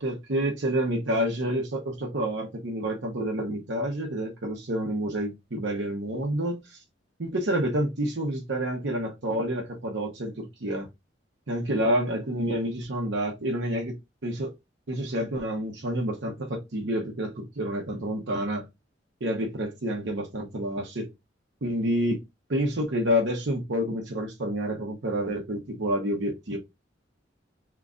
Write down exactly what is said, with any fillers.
perché c'è l'Ermitage, io sto, sono stato a Arte, quindi vorrei tanto vedere l'Ermitage, che credo sia uno dei musei più belli del mondo. Mi piacerebbe tantissimo visitare anche l'Anatolia, la Cappadocia in Turchia, e anche là alcuni miei amici sono andati, e non è neanche, penso, penso sia anche una- un sogno abbastanza fattibile, perché la Turchia non è tanto lontana e ha dei prezzi anche abbastanza bassi. Quindi penso che da adesso in poi comincerò a risparmiare proprio per avere quel tipo là di obiettivo.